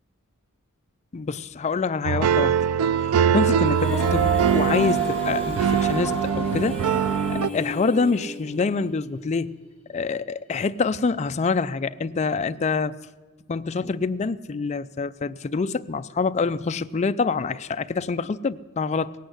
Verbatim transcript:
بص هقول لك على حاجه واحده واحده. كونسيبت انك تبقى في طب وعايز تبقى بيرفكشنست او كده، الحوار ده مش مش دايما بيظبط ليه. آه، حته اصلا هصورك على حاجه. انت انت كنت شاطر جدا في ال- في في في دروسك مع اصحابك قبل ما تخش الكليه طبعا، عش- اكيد عشان دخلت طب، طبعا غلط.